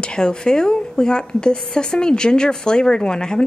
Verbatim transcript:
Tofu. We got this sesame ginger flavored one. I haven't